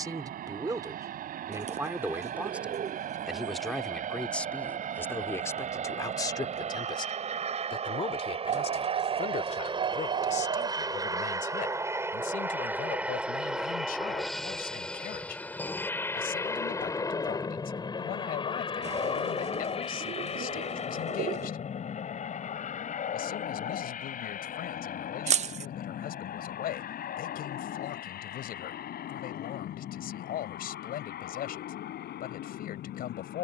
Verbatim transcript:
seemed bewildered and inquired the way to Boston, that he was driving at great speed, as though he expected to outstrip the tempest, that the moment he had passed him, a thundercloud broke distinctly over the man's head, and seemed to envelop both man and child, horse and carriage. I sailed in the Duncan to Providence, and when I arrived there, I found that every single stage was engaged. As soon as Missus Bluebeard's friends and relations knew that her husband was away, they came flocking to visit her, for they longed to see all her splendid possessions, but had feared to come before